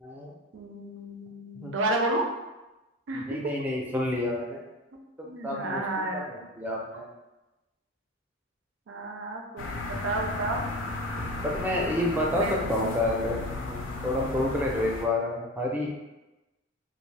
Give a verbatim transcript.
दोबारा बोलो। नहीं नहीं नहीं, सुन लिया मैंने। तो काफी मुश्किल हाँ काम कर दिया आपने। हाँ, कुछ बताओ बताओ। बट मैं ये बता सकता हूँ शायद, थोड़ा सोच रहे थे एक बार। हरी।